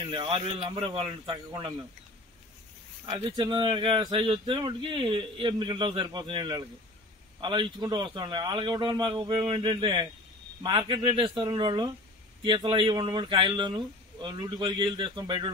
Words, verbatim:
ఆరు వేల నంబర్ ఇవ్వాలండి తగ్గకుండా మేము. అది చిన్నగా సైజు వస్తే వాటికి ఎనిమిది గంటలు సరిపోతున్నాయండి వాళ్ళకి. అలా ఇచ్చుకుంటూ వస్తామండి. వాళ్ళకి ఇవ్వడం వల్ల మాకు ఉపయోగం ఏంటంటే మార్కెట్ రేట్ ఇస్తారండి వాళ్ళు. తీతలు అవి ఉండమండి కాయల్లోనూ నూటి పది కేజీలు తెస్తాం బయట.